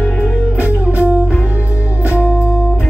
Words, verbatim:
(no speech)